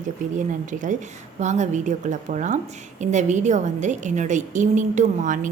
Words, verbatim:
மிகப்பெரிய நன்றிகள். வாங்க வீடியோக்குள்ளே போகலாம். இந்த வீடியோ வந்து என்னோட ஈவினிங் டு மார்னிங்